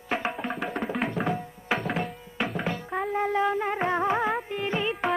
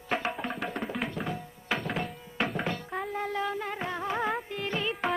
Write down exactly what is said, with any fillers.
కలలోన